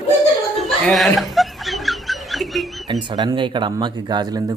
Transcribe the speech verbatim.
and సడన్గా ఇక్కడ అమ్మకి గాజులు ఎందుకు